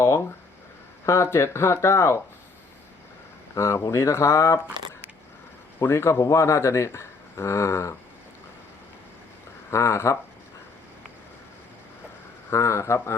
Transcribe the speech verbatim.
สองห้าเจ็ดห้าเก้าอ่าพวกนี้นะครับพวกนี้ก็ผมว่าน่าจะนี่อ่าห้าครับห้าครับ